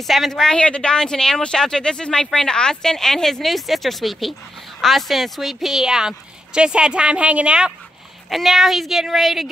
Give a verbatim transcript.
seventh, we're out here at the Darlington Animal Shelter. This is my friend Austin and his new sister, Sweet Pea. Austin and Sweet Pea um, just had time hanging out, and now he's getting ready to go.